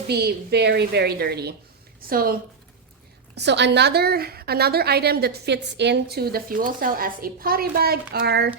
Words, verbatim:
be very, very dirty. So, so another, another item that fits into the fuel cell as a potty bag are